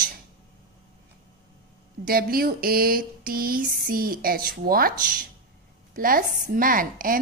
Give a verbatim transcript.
W A T C H, watch, plus man, M